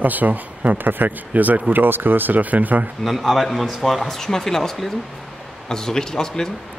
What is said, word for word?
Achso, ja, perfekt. Ihr seid gut ausgerüstet auf jeden Fall. Und dann arbeiten wir uns vor. Hast du schon mal Fehler ausgelesen? Also so richtig ausgelesen?